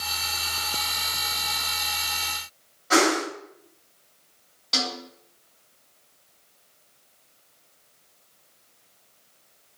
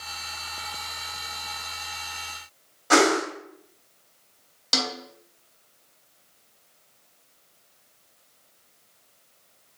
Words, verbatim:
(no speech)